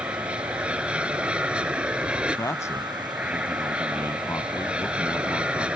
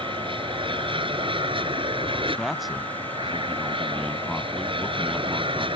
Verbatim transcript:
That's it. Thinking about that man properly, looking at my